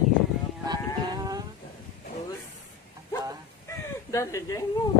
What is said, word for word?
Terus apa? Dan aja mau